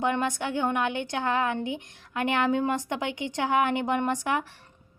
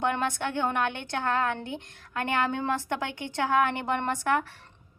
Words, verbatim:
बनमस्का घेऊन आले, चहा आणली आणि आम्ही मस्तपैकी चहा आणि बनमस्का